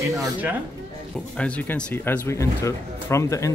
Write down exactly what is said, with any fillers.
in our jam. As you can see, as we enter from the